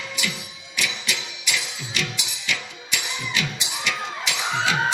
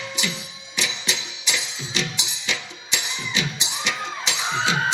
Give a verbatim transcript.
(no speech)